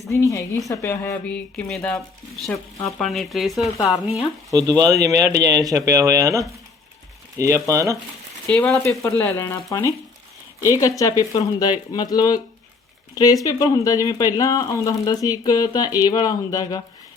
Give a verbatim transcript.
ਦੀ ਨਹੀਂ ਹੈਗੀ ਛਪਿਆ ਹੋਇਆ ਵੀ ਕਿਵੇਂ ਦਾ ਆਪਾਂ ਨੇ ਟ੍ਰੇਸ ਉਤਾਰਨੀ ਆ। ਉਸ ਤੋਂ ਬਾਅਦ ਜਿਵੇਂ ਆ ਡਿਜ਼ਾਈਨ ਛਪਿਆ ਹੋਇਆ ਹੈ ਨਾ, ਇਹ ਆਪਾਂ ਨਾ ਇਹ ਵਾਲਾ ਪੇਪਰ ਲੈ ਲੈਣਾ ਆਪਾਂ ਨੇ। ਇਹ ਕੱਚਾ ਪੇਪਰ ਹੁੰਦਾ, ਮਤਲਬ ਟ੍ਰੇਸ ਪੇਪਰ ਹੁੰਦਾ ਜਿਵੇਂ ਪਹਿਲਾਂ ਆਉਂਦਾ ਹੁੰਦਾ ਸੀ ਇੱਕ, ਤਾਂ ਇਹ ਵਾਲਾ ਹੁੰਦਾ ਹੈਗਾ।